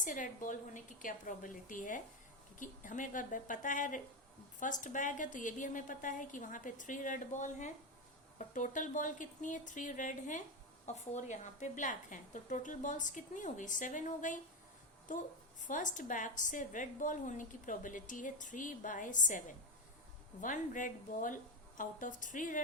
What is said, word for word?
से red ball होने की क्या प्रोबेबिलिटी है, क्योंकि हमें अगर पता है फर्स्ट बैग है तो ये भी हमें पता है कि वहां पे थ्री रेड बॉल हैं और टोटल बॉल कितनी है, थ्री रेड हैं और फोर यहाँ पे ब्लैक हैं, तो टोटल बॉल्स कितनी हो गई, सेवन हो गई। तो फर्स्ट बैग से रेड बॉल होने की प्रोबेबिलिटी है three by seven. One red ball out of three red